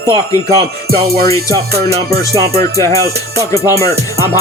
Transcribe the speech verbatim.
fucking come. Don't worry, tougher number, slumber to hell's fucking plumber. I'm